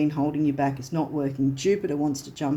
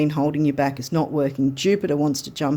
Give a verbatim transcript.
holding you back is not working. Jupiter wants to jump